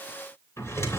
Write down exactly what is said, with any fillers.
(no speech)